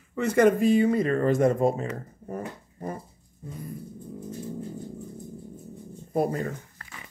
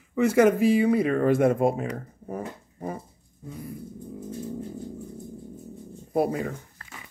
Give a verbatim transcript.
Oh, he's got a V U meter, or is that a voltmeter? Voltmeter.